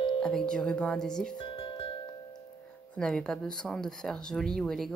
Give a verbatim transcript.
avec du ruban adhésif. Vous n'avez pas besoin de faire joli ou élégant.